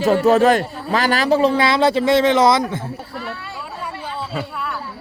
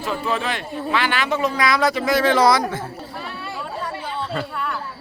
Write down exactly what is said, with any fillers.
ส่วนตัวด้วยมาน้ำต้องลงน้ำแล้วจนได้ไม่ร้อนร้อนทางเรือออกเลยค่ะ